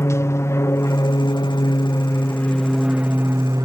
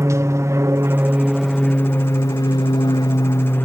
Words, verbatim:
(no speech)